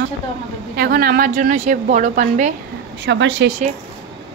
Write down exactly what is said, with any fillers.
এখন আমার জন্য সে বড় বানবে সবার শেষে।